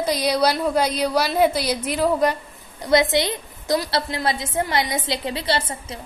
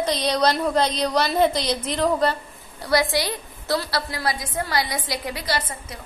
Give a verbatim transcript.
तो ये वन होगा, ये वन है तो ये जीरो होगा। वैसे ही तुम अपने मर्जी से माइनस लेके भी कर सकते हो।